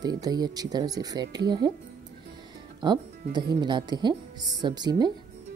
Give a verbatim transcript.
तो दही अच्छी तरह से फेंट लिया है। अब दही मिलाते हैं सब्जी में